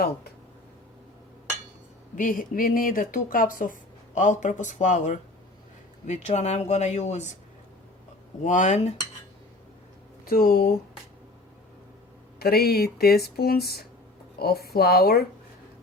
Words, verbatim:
salt. We, we need uh, two cups of all-purpose flour, which one I'm gonna use one, two, three teaspoons of flour.